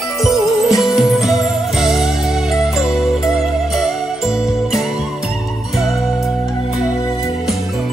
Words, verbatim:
(no speech)